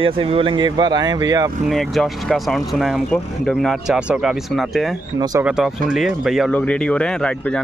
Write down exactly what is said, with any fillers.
भैया से भी बोलेंगे एक बार आए भैया, अपने एग्जॉस्ट का साउंड सुना है हमको, डोमिनार चार सौ का भी सुनाते हैं, नौ सौ का तो आप सुन लिए। भैया लोग रेडी हो रहे हैं राइड पे जाने।